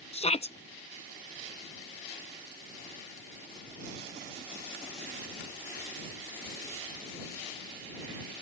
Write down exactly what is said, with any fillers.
Shit.